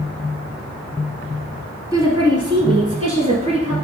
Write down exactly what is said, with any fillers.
Through the pretty seaweeds, fishes of pretty colors.